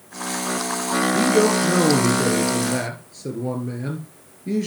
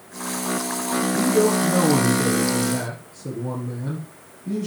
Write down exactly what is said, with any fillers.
"You don't know any better than that," said one man. "You